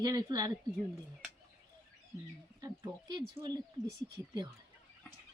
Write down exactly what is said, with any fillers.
এখানে একটু আর একটু ঝোল দেবো, আর টকের ঝোল একটু বেশি খেতে হয়।